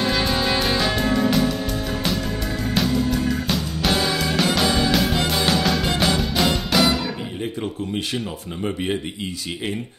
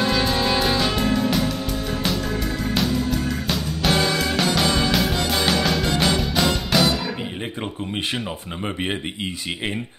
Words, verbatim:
The Electoral Commission of Namibia, the E C N,